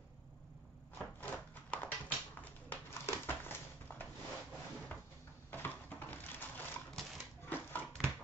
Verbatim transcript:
(no speech)